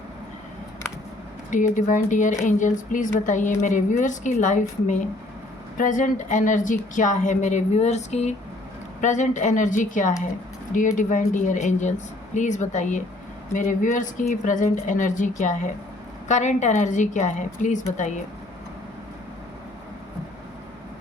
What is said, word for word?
Dear divine, dear angels, please बताइए मेरे viewers की लाइफ में प्रेजेंट एनर्जी क्या है। मेरे व्यूअर्स की प्रेजेंट एनर्जी क्या है। Dear divine, dear angels, please बताइए मेरे व्यूअर्स की प्रेजेंट एनर्जी क्या है, करंट एनर्जी क्या है, प्लीज़ बताइए।